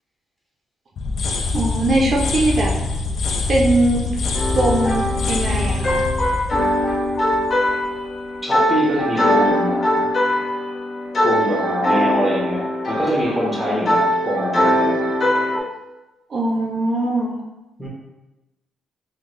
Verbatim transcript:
อ๋อใน Shopee แบบเป็นโปรมันยังไงอะคะช้อปปี้ก็จะมีโปรโปรแบบแมวอะไรอย่างเงี้ยมันก็จะมีคนใช้อยู่นะโปรมัน อ๋อ